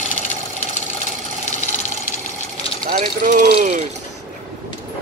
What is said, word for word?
Tarik terus.